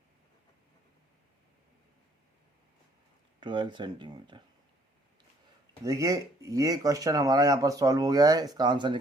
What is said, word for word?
Twelve centimetre. देखिए ये question हमारा यहाँ पर सॉल्व हो गया है। इसका आंसर